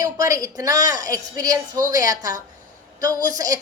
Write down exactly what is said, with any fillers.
ऊपर इतना एक्सपीरियंस हो गया था, तो उस